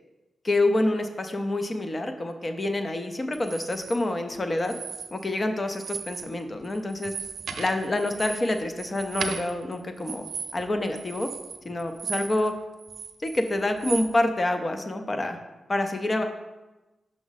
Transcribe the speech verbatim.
que hubo en un espacio muy similar, como que vienen ahí, siempre cuando estás como en soledad, como que llegan todos estos pensamientos, ¿no? Entonces, la la nostalgia y la tristeza no lo veo nunca como algo negativo, sino, pues, algo, sí, que te da como un parteaguas, ¿no? Para para seguir a